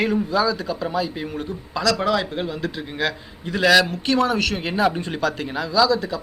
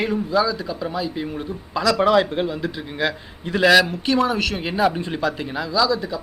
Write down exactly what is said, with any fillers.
மேலும் விவாகரத்துக்கு அப்புறமா இப்போ இவங்களுக்கு பல பட வாய்ப்புகள் வந்துட்டு இருக்குங்க. இதுல முக்கியமான விஷயம் என்ன அப்படின்னு சொல்லி பார்த்தீங்கன்னா, விவாகரத்துக்கு